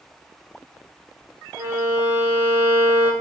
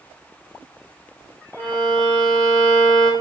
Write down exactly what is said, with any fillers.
(no speech)